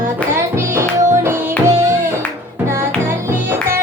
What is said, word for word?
తండ్రి